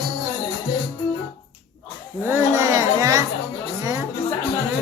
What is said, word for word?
لا لا لا